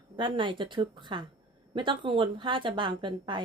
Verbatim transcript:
ด้านในจะทึบค่ะไม่ต้องกังวลผ้าจะบางเกินไป